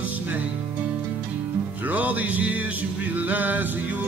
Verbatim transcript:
name. After all these years, you realize that you're